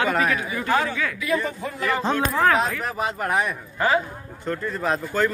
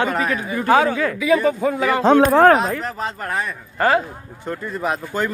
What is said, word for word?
Duty करेंगे। DM को phone लगाओ, हम लगाए भाई, बात बढ़ाए हैं छोटी सी बात में कोई